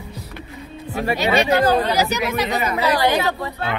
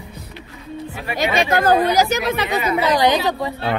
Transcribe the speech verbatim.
Es que como Julio siempre está acostumbrado a eso, pues.